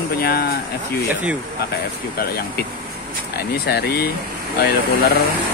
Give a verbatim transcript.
Punya F U ya? F U. Pakai F U kalau yang pit. Nah, ini seri oil cooler